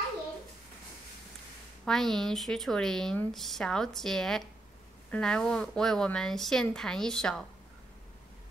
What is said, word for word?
欢迎徐楚玲小姐来为我们献弹一首